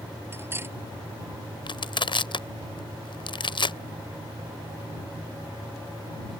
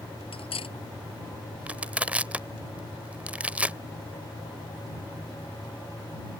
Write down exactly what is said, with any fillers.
(no speech)